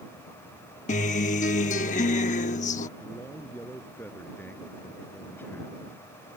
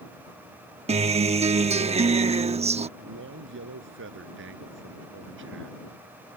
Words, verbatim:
Is